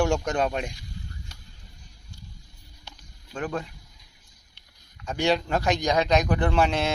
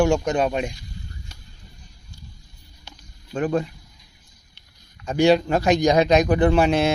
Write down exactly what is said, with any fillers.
Develop કરવા પડે બરોબર. આ બે નખાઈ ગયા છે ટ્રાયકોડર્મા ને